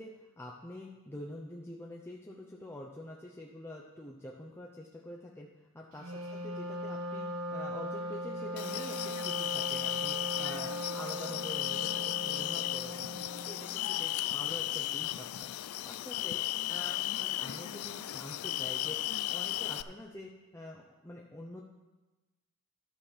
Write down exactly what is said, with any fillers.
আপনি দৈনন্দিন জীবনে যেই ছোট, ছোট অর্জন আছে সেগুলো একটু উদযাপন করার চেষ্টা করে থাকেন। আর তার সাথে, সাথে যেটাতে আপনি আ অর্জন পেয়েছেন সেটা নিয়েও আপনি খুশি থাকেন। আপনি আ আলাদাভাবে অন্যদের সাথে তুলনা করেন না। এটা কিন্তু বেশ ভালো একটা দিক আপনার। তার সাথে আ মানে আমি যদি জানতে চাই যে অনেকে আছে না যে আ মানে অন্য